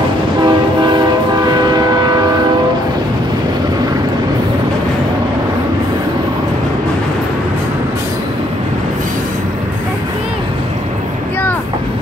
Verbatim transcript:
(no speech)